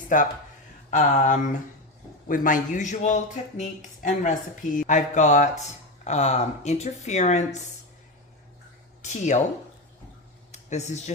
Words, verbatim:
up um, with my usual techniques and recipes. I've got um, interference teal. This is just